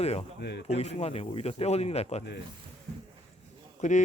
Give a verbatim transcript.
떼어요. 네, 보기 흉하네요. 오히려 떼어버리는 게 나을 것 같아요. 네. 그리고